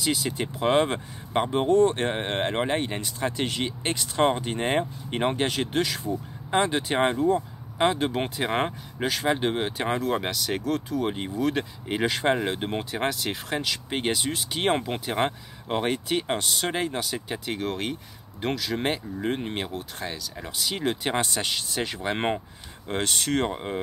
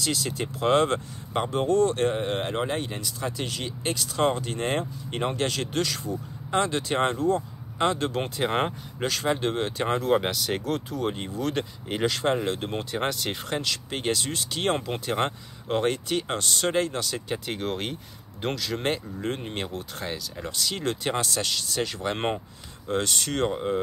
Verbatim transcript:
C'est cette épreuve. Barbero, euh, alors là, il a une stratégie extraordinaire. Il a engagé deux chevaux, un de terrain lourd, un de bon terrain. Le cheval de terrain lourd, eh c'est Go To Hollywood, et le cheval de bon terrain, c'est French Pegasus, qui en bon terrain aurait été un soleil dans cette catégorie. Donc je mets le numéro treize. Alors si le terrain sèche, sèche vraiment euh, sur... Euh,